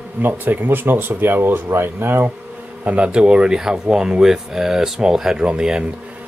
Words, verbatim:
not taking much notice of the hours right now, and I do already have one with a small header on the end,